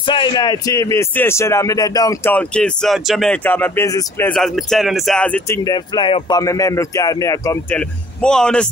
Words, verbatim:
Sinai T V station, I'm in the downtown Kingston, Jamaica. My business place, as me telling you, as the thing they fly up on my memory card, me I come tell you. More on the